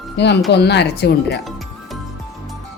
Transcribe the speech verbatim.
ഇനി നമുക്കൊന്ന് അരച്ച് കൊണ്ടുവരാം.